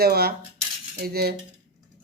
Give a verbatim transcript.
দেওয়া এই যে